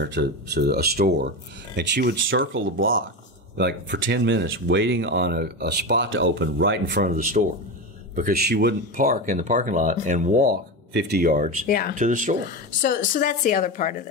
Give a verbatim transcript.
to, to a store, and she would circle the block like for ten minutes waiting on a, a spot to open right in front of the store, because she wouldn't park in the parking lot and walk fifty yards yeah. to the store. So, so that's the other part of it.